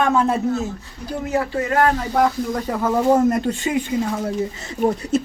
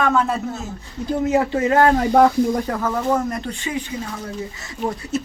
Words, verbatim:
Мама над ним. І то я той рано бахнулася головою, у мене тут шишки на голові. Вот.